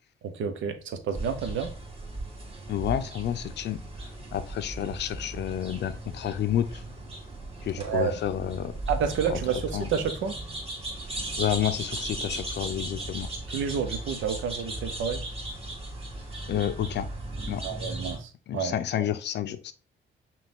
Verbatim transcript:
OK, OK. Ça se passe bien, tu aimes bien? Ouais, ça va, c'est chill. Après, je suis à la recherche euh, d'un contrat remote que je pourrais Ouais. faire euh, Ah, parce que là, tu vas sur entre-temps. site à chaque fois? Ouais, moi, c'est sur site à chaque fois, oui, exactement. Tous les jours, du coup, t'as aucun jour de télétravail? Euh, aucun. Non. Ah ouais, mince. Ouais. Cinq, cinq jours, cinq jours.